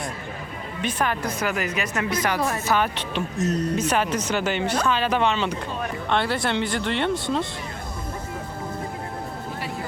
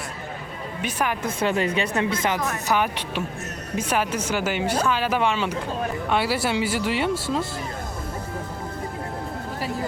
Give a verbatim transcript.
Bir saattir sıradayız. Gerçekten bir saat saat tuttum. Bir saattir sıradaymışız. Hala da varmadık. Arkadaşlar bizi duyuyor musunuz?